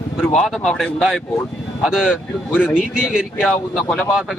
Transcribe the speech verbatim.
ഒരു വാദം അവിടെ ഉണ്ടായപ്പോൾ അത് ഒരു നീതീകരിക്കാവുന്ന കൊലപാതക